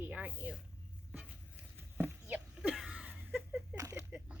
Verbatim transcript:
aren't you? Yep.